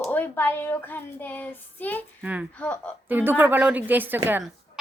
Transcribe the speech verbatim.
ওই বাড়ির ওখান দিয়ে এসছি। হুম, তুমি দুপুরবেলা ওদিক দিয়ে এসছো কেন?